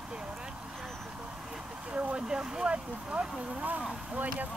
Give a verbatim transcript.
O de boate, toate, bravo!